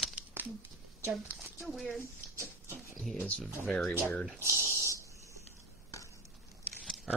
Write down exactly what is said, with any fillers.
Jug. So weird. He is very weird.